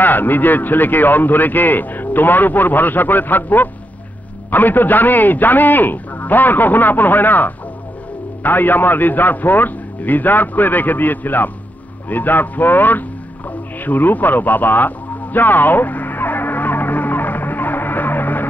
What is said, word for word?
নিজের ছেলেকে অন্ধ রেখে তোমার উপর ভরসা করে থাকবো? আমি তো জানি জানি পর কখনো আপন হয় না, তাই আমার রিজার্ভ ফোর্স রিজার্ভ করে রেখে দিয়েছিলাম। রিজার্ভ ফোর্স শুরু করো বাবা, যাও।